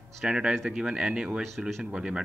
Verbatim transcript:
Standardize the given NaOH solution volumetric